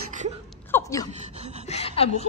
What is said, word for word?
Học giùm. À, muốn